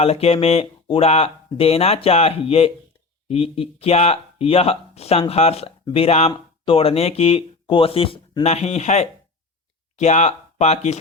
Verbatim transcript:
हल्के में उड़ा देना चाहिए। क्या यह संघर्ष विराम तोड़ने की कोशिश नहीं है? क्या पाकिस्तान